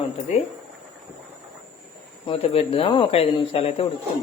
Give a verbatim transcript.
ఉంటుంది. మూత పెడదాం, ఒక ఐదు నిమిషాలు అయితే ఉడుకుతుంది.